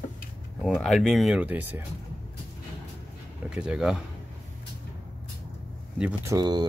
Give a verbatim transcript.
이건 알루미늄으로 되어 있어요. 이렇게 제가 리부트